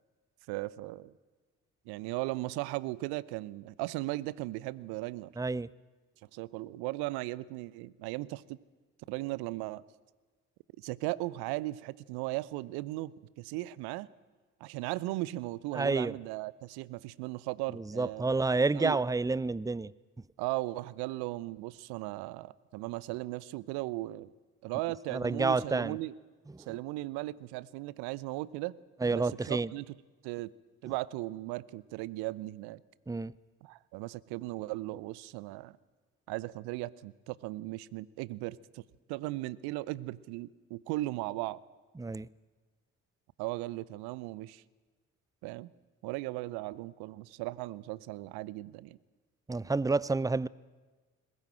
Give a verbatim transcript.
ف... ف... يعني هو لما صاحبه وكده كان اصلا الملك ده كان بيحب راجنر ايوه. شخصيه كله. برضه انا عجبتني عجبني تخطيط راجنر لما ذكائه عالي في حته ان هو ياخد ابنه الكسيح معاه عشان عارف انهم مش هيموتوه، هيقول ايوه عم ده كسيح ما فيش منه خطر. بالظبط، هو اللي آه هيرجع قال وهيلم الدنيا. اه وراح قال لهم بص انا تمام هسلم نفسي وكده، ورايا بس تعدموني رجعه تاني. سلموني سلموني الملك مش عارف مين اللي كان عايز يموتني ده، ايوه اللي هو بس بشرط ان التخين. انتوا ت- تبعتوا مركب ترجي ابني هناك. امم فمسك ابنه وقال له بص انا عايزك لما ترجع تنتقم مش من اجبرت، تنتقم من ايه لو اجبرت ال- وكله مع بعض. ايوه. هو قال له تمام ومشي، فاهم. ورجع بقى زعلهم كلهم، بس بصراحة المسلسل عادي جدا يعني. أنا لحد دلوقتي انا بحب